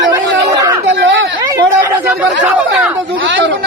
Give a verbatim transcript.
చూపిస్తారు